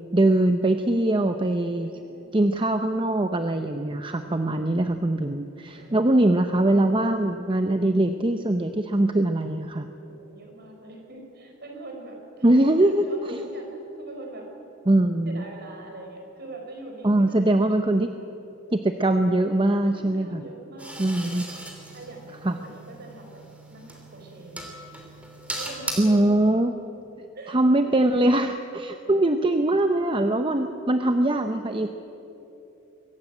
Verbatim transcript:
เดินไปเที่ยวไปกินข้าวข้างนอกอะไรอย่างเงี้ยค่ะประมาณนี้เลยค่ะคุณบิมแล้วคุณหนิมล่ะคะเวลาว่างงานอดิเรกที่ส่วนใหญ่ที่ทำคืออะไรอะค่ะ เยอะมากเลยเป็นคนแบบทำอะไรก็ชอบทิ้งอ่ะคือเป็นคนแบบอืเสียดายเวลามอะไรเงี้ยคือแบบจะอยู่อ๋อนิ่งๆแสดงก็ไม่ชอบว่าเป็นคนที่กิจกรรมเยอะมากใช่ไหมคะเยอะมาอืมกถ้าอย่างค่ะวันๆก็จะทำแบบนั่งถักโครเชต์ก็เป็นคนอ๋อทำไม่เป็นเลยอะคุณบิมเก่งมากเลยอะแล้วมันมันทำยากไหมคะอีฟ